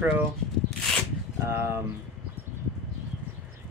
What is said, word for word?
Pro. Um,